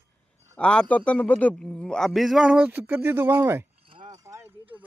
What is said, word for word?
આ તો તમે બધું આ બીજવાણ કરી દીધું વાવે?